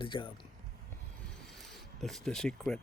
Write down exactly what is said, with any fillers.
job. That's the secret.